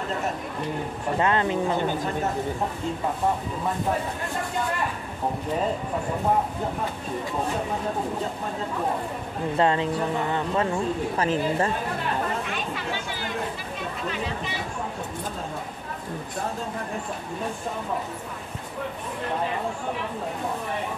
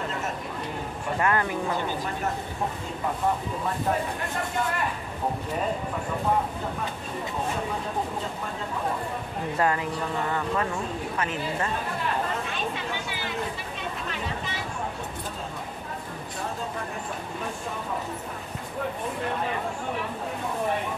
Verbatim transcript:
Daming mga ang daming mga ano, paninda.